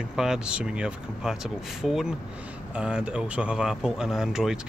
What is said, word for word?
pad, assuming you have a compatible phone, and also have Apple and Android